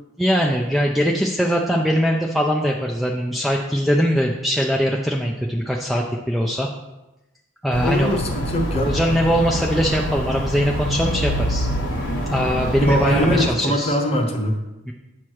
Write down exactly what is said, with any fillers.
Yani ya gerekirse zaten benim evde falan da yaparız. Hani müsait değil dedim de bir şeyler yaratırım en kötü birkaç saatlik bile olsa. Ee, Olur hani olur, sıkıntı yok ya. Olcan'ın evi olmasa bile şey yapalım. Aramızda yine konuşalım şey yaparız. Ee, benim evi Tamam, ayarlamaya ayarlayalım. çalışırız. Tutmak lazım her türlü.